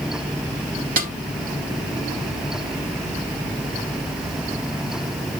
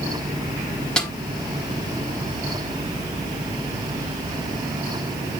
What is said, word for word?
(no speech)